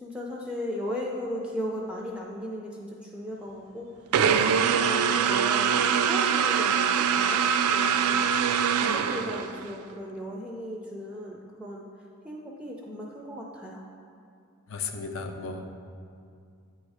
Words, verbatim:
진짜 사실 여행으로 기억을 많이 남기는 게 진짜 중요한 거고 그런 여행이 주는 그런 행복이 정말 큰 것 같아요. 맞습니다. 뭐